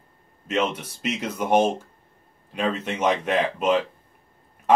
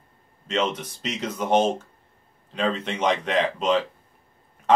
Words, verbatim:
be able to speak as the Hulk and everything like that. But